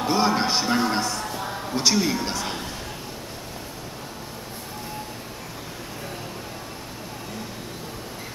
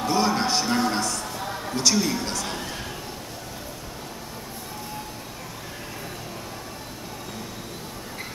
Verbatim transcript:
ドアが閉まります。ご注意ください。